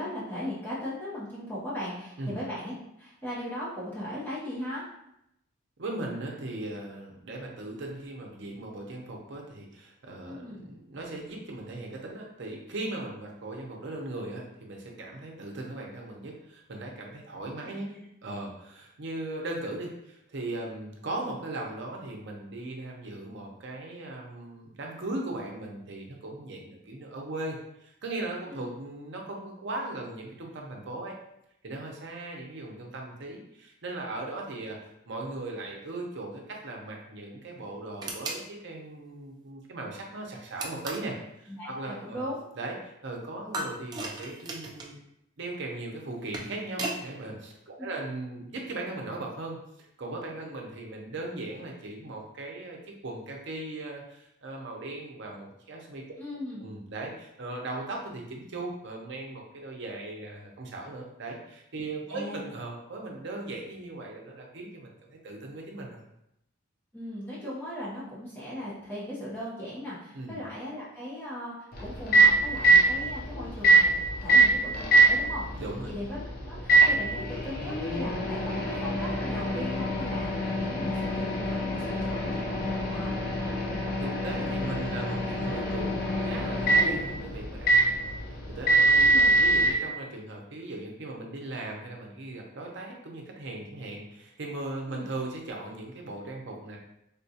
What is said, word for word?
đó là thể hiện cá tính đó bằng chinh phục các bạn. Thì Ừm. với bạn ấy là điều đó cụ thể là gì ha? Với mình á thì, ờ, để mà tự tin khi mà diện một bộ trang phục á thì, ờ, Ừm. nó sẽ giúp cho mình thể hiện cá tính á. Thì khi mà mình mặc bộ trang phục đó lên người á thì mình sẽ cảm thấy tự tin với bản thân mình nhất, mình thấy cảm thấy thoải mái nhất. Ừm. Ờ, như đơn cử đi, thì, ờm, có một cái lần đó thì mình đi tham dự một cái, ờm, đám cưới của bạn mình thì nó cũng dạng là, kiểu như, ở quê, có nghĩa là nó cũng thuộc Ừm. nó không có quá gần những cái trung tâm thành phố ấy, thì nó hơi xa những cái vùng trung tâm tí. Nên là ở đó thì, ờ, mọi người lại ưa chuộng cái cách là mặc những cái bộ đồ với cái trang cái màu sắc nó sặc sỡ một tí nè, hoặc là À, cũng ờ, đúng. đấy, rồi có người thì sẽ, ưm, đeo kèm nhiều cái phụ kiện khác nhau để mà có thể là giúp cho bản thân mình nổi bật hơn. Còn với bản thân mình thì mình đơn giản là chỉ một cái, ơ, chiếc quần kaki, ơ, ơ, màu đen và một chiếc áo sơ mi trắng. Ừm. Ừm, đấy, ờ, đầu tóc á thì chỉn chu, rồi mang một cái đôi giày, à, công sở nữa. Đấy, thì với mình À. ờ, với mình đơn giản chỉ như vậy là nó đã khiến cho mình cảm thấy tự tin với chính mình rồi. Ừm, nói chung á là nó cũng sẽ là thể hiện cái sự đơn giản nè, với Ừm. lại á là cái, ơ, cũng phù hợp với lại là cái, a, cái môi trường mà mình thể hiện cái bữa tân tập đó, đúng hông? Đúng rồi. Vậy thì với bạn á, khi bạn thấy tự tin nhất á là bạn có một cái phong cách nào riêng hông? Hay là bạn cảm thấy là sự tự tin nhất là sẽ chọn cái trang phục của bạn ha? Thực tế thì mình là một cái người cũng khá là thời trang trong cái việc mà ăn mặc. Thực tế là khi mà Ừm. ví dụ như trong, a, trường hợp ví dụ như khi mà mình đi làm hay là mình đi gặp đối tác cũng như khách hàng chẳng hạn, thì mời mình thường sẽ chọn những cái bộ trang phục nè